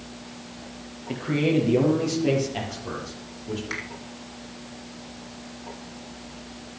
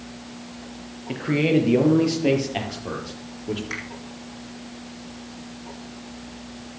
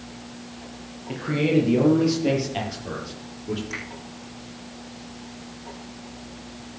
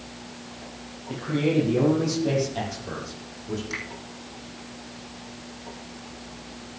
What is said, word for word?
It created the only space experts, which